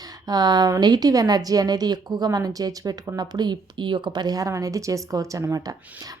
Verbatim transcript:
Negative energy అనేది ఎక్కువగా మనం చేర్చిపెట్టుకున్నప్పుడు ఈ ఈ యొక్క పరిహారం అనేది చేసుకోవచ్చు అనమాట.